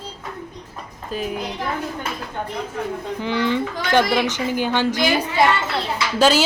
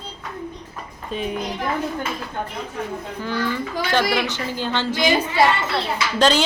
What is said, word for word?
ਤੇ ਹੂੰ ਚਾਦਰਾਂ ਵਿਛਣਗੀਆਂ। ਹਾਂਜੀ ਦਰੀਆਂ